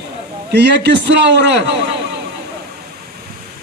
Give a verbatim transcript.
कि ये किस तरह हो रहा है।